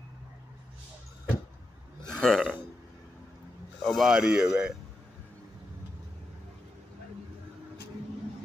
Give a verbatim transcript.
I'm out of here, man.